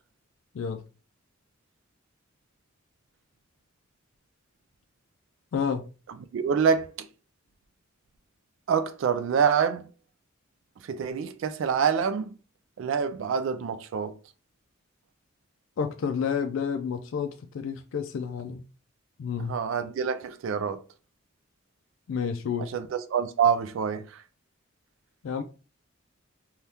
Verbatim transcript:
يلا. ها. بيقول لك اكتر لاعب في تاريخ كأس العالم لعب عدد ماتشات. أكتر لاعب لعب ماتشات في تاريخ كأس العالم. مم. هدي لك اختيارات ماشي قول. عشان ده سؤال صعب شوية. يا عم